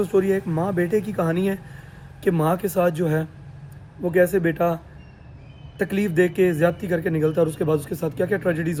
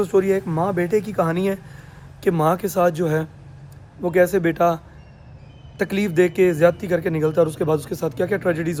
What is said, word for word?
story है, एक माँ बेटे की कहानी है कि माँ के साथ जो है वो कैसे बेटा तकलीफ़ दे के ज़्यादती करके निकलता है और उसके बाद उसके साथ क्या क्या ट्रेजेडीज़